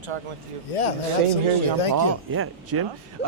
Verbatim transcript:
Talking with you. Yeah, same here, John Paul. Yeah, Jim.